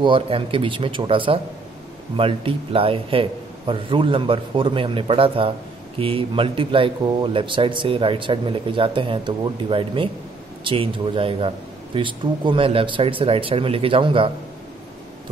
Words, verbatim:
और m के बीच में छोटा सा मल्टीप्लाई है। और रूल नंबर फोर में हमने पढ़ा था कि मल्टीप्लाई को लेफ्ट साइड से राइट साइड में लेके जाते हैं तो वो डिवाइड में चेंज हो जाएगा। तो इस टू को मैं लेफ्ट साइड से राइट साइड में लेके जाऊंगा